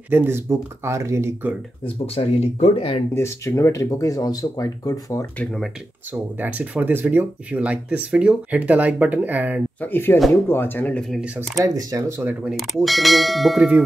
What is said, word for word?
then this book are really good. These books are really good, and this trigonometry book is also quite good for trigonometry. So that's it for this video. If you like this video, hit the like button, and so if you are new to our channel, definitely subscribe this channel so that when I post a new book review